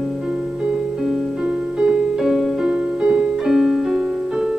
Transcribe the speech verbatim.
(no speech)